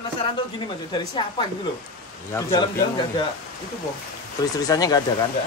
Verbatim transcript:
Penasaran tuh gini Mas, dari siapa gitu loh? Ya, di dalam-dalam nggak ada itu, Bang. Tulis-tulisannya nggak ada kan? Nggak.